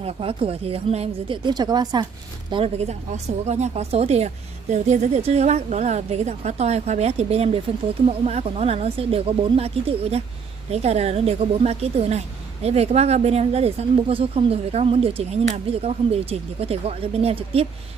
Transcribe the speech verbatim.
Là khóa cửa thì hôm nay em giới thiệu tiếp cho các bác sang đó là về cái dạng khóa số các bác nha. Khóa số thì đầu tiên giới thiệu cho các bác đó là về cái dạng khóa to hay khóa bé thì bên em đều phân phối cái mẫu mã của nó là nó sẽ đều có bốn mã ký tự nhá. Đấy, cả là nó đều có bốn mã ký tự này. Đấy, về các bác bên em đã để sẵn bốn con số không rồi, về các bác muốn điều chỉnh hay như nào, ví dụ các bác không điều chỉnh thì có thể gọi cho bên em trực tiếp